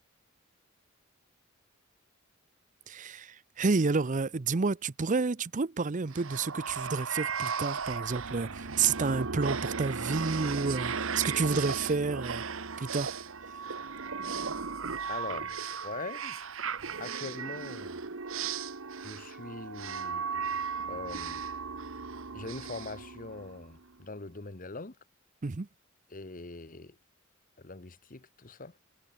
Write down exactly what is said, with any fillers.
Hey, alors, euh, dis-moi, tu pourrais, tu pourrais me parler un peu de ce que tu voudrais faire plus tard, par exemple, euh, si tu as un plan pour ta vie ou euh, ce que tu voudrais faire euh, plus tard. Alors, ouais, actuellement, je suis, euh, j'ai une formation dans le domaine des langues Mhm. et linguistique, tout ça.